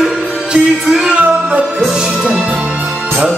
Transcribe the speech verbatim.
傷はなくして